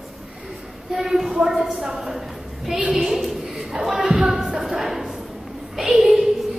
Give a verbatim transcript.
They're important someone. Baby, I want to hug sometimes. Baby.